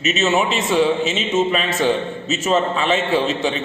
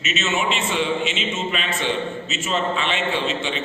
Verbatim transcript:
Did you notice uh, any two plants uh, which were alike uh, with the